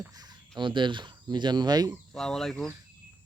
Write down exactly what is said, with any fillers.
আমাদের মিজান ভাই। আসসালামু আলাইকুম।